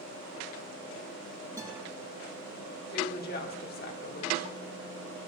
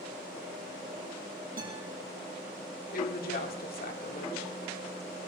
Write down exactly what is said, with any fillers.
It was just a second.